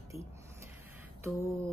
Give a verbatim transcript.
तो